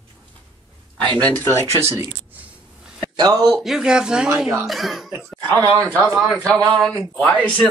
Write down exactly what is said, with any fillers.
I invented electricity. Oh, you have that. Oh my god. Come on, come on, come on. Why is it